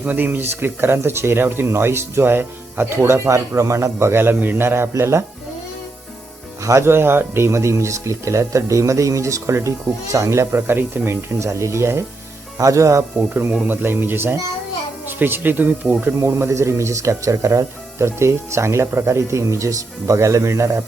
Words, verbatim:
मध्ये images click करा तर चेहऱ्यावरती नॉईस जो आहे हा थोडाफार प्रमाणात बघायला मिळणार आहे आपल्याला. हा जो आहे हा डे मध्ये इमेजेस क्लिक केला आहे तर डे मध्ये इमेजेस क्वालिटी खूप चांगल्या प्रकारे इथे मेंटेन झालेली आहे. हा जो हा पोर्ट्रेट मोड मधला इमेजेस आहे. स्पेशली तुम्ही पोर्ट्रेट मोड मध्ये जर इमेजेस कॅप्चर कराल तर ते चांगल्या प्रकारे इथे इमेजेस बघायला मिळणार आहे.